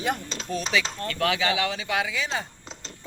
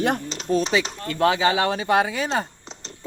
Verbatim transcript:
Yeah, putik. Iba galawan ni pare ngayon ah.